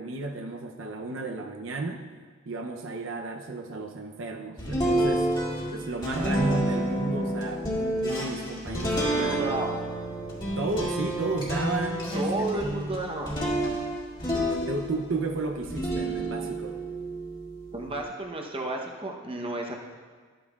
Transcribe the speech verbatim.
comida, tenemos hasta la una de la mañana y vamos a ir a dárselos a los enfermos. Entonces, es lo más raro del mundo, o sea, mis compañeros, todos, sí, todos daban. Todo el mundo daba. ¿Tú, tú qué fue lo que hiciste en el básico? En básico, nuestro básico no es